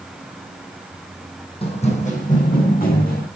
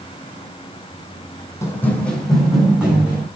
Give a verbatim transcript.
(no speech)